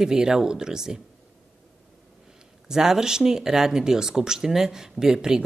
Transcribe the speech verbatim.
aktivira u udruzi. Završni radni dio skupštine bio je prigoda